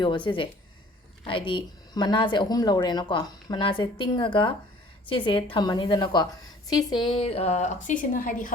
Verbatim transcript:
요बसेजे हाइदी मनासे अहुम लौरेनको मनासे तिंगगा सिसे थमनिदनको सिसे अक्सिसिना हाइदी